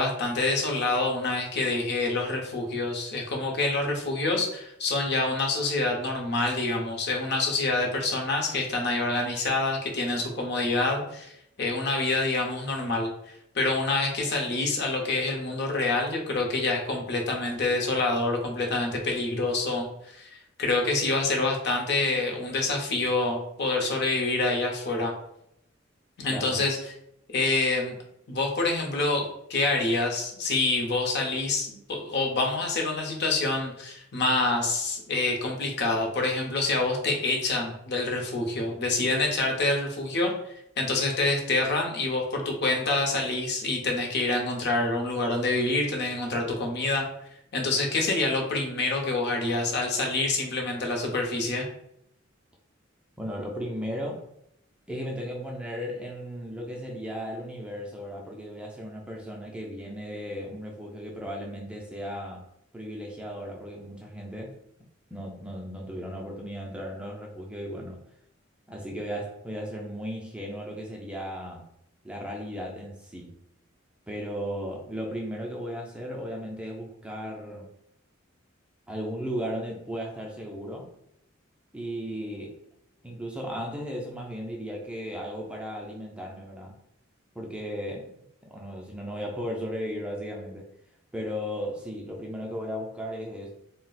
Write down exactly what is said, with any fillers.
bastante desolado una vez que dejé los refugios. Es como que los refugios son ya una sociedad normal, digamos. Es una sociedad de personas que están ahí organizadas, que tienen su comodidad, es una vida, digamos, normal. Pero una vez que salís a lo que es el mundo real, yo creo que ya es completamente desolador, completamente peligroso. Creo que sí va a ser bastante un desafío poder sobrevivir ahí afuera. Claro. Entonces, eh, vos, por ejemplo, ¿qué harías si vos salís, o, o vamos a hacer una situación más eh, complicada? Por ejemplo, si a vos te echan del refugio, deciden echarte del refugio, entonces te desterran y vos por tu cuenta salís y tenés que ir a encontrar un lugar donde vivir, tenés que encontrar tu comida. Entonces, ¿qué sería lo primero que vos harías al salir simplemente a la superficie? Bueno, lo primero es que me tengo que poner en lo que sería el universo, ¿verdad? Porque voy a ser una persona que viene de un refugio que probablemente sea privilegiado, ¿verdad? Porque mucha gente no, no, no tuvieron la oportunidad de entrar en los refugios y bueno, así que voy a, voy a ser muy ingenuo a lo que sería la realidad en sí. Pero lo primero que voy a hacer, obviamente, es buscar algún lugar donde pueda estar seguro. Y incluso antes de eso, más bien diría que algo para alimentarme, ¿verdad? Porque, bueno, si no, no voy a poder sobrevivir, básicamente. Pero sí, lo primero que voy a buscar es, es